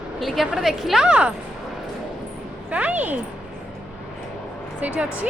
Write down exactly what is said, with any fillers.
Helicopter ଦେଖିଲ? କାଇଁ ସେଇଠି ଅଛି